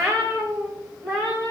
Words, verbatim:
(no speech)